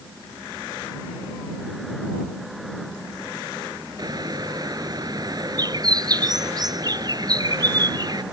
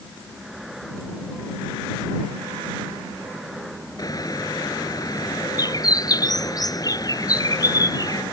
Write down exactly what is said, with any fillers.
(no speech)